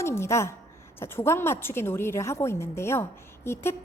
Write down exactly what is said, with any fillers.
번입니다. 자, 조각 맞추기 놀이를 하고 있는데요. 이 탭